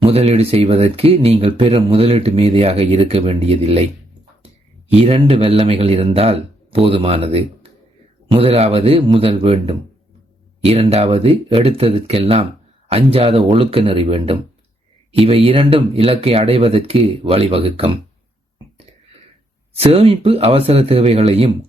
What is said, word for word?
முதலீடு செய்வதற்கு நீங்கள் பிற முதலீட்டு மீதியாக இருக்க வேண்டியதில்லை. இரண்டு வல்லமைகள் இருந்தால் போதுமானது. முதலாவது முதல் வேண்டும். இரண்டாவது எடுத்ததற்கெல்லாம் அஞ்சாத ஒழுக்க நெறி வேண்டும். இவை இரண்டும் இலக்கை அடைவதற்கு வழிவகுக்கும். சேமிப்பு அவசர தேவைகளையும்